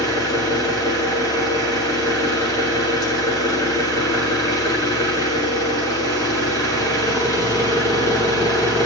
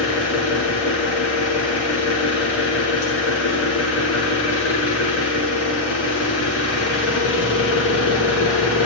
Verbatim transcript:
(no speech)